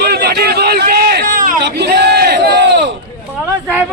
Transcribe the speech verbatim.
Balasaheb